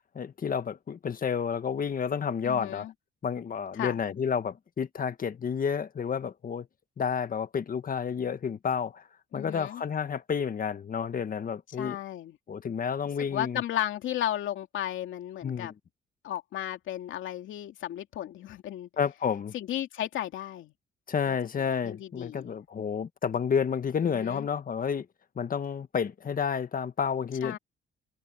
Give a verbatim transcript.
ไอ้ที่เราแบบ อ เป็นเซลส์ แล้วก็วิ่ง แล้วต้องทำยอดอือฮึ เนาะ บาง เอ่อ คเดื่อนไหนะ ที่เราแบบฮิต target เยอะ ๆ หรือว่าแบบ โอ้โฮ ได้แบบว่าปิดลูกค้าเยอะ ๆ ถึงเป้า มอัืนอฮก็จะึ ค่อนข้างแฮปปีเหมือนกันเนาะ เดือนนั้นแบบ เฮใช้่ ย โอ้โฮ ถึงแม้เราต้รอู้งสวึิ่ง กว่ากำลังที่เราลงไปมันเหมือนกับอืม ออกมาเป็นอะไรที่สำลิดผล ที่มัน เป็นครับผม สิ่งที่ใช้จ่ายได้ ใชน่าจะเป็่ นเรื่องที่ๆ ดมันี ก็แบบ โอ้โฮ แต่บางเดือนบางทีก็เหนือ่ือฮอยเนาะคึ รับเนาะ แบบ เฮ้ย มันต้องปิดให้ได้ตามเป้า บางที ใช่